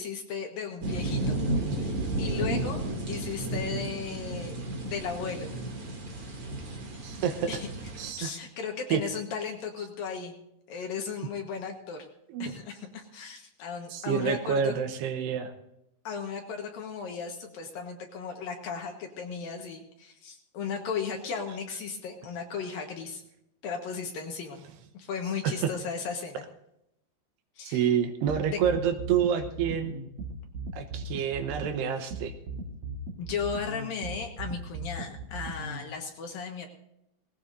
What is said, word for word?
hiciste de un viejito y luego hiciste de, del abuelo. Creo que tienes un talento oculto ahí. Eres un muy buen actor. aún, Sí aún me recuerdo acuerdo, ese día. aún me acuerdo cómo movías supuestamente como la caja que tenías y una cobija que aún existe, una cobija gris, te la pusiste encima. Fue muy chistosa esa escena. Sí, no Te- recuerdo tú a quién, a quién arremedaste. yo arremedé a mi cuñada, a la esposa de mi hermano.